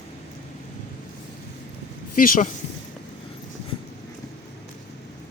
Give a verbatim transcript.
Фіша.